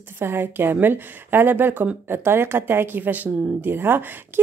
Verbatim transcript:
فيها كامل. على بالكم الطريقه تاعي كيفاش نديرها.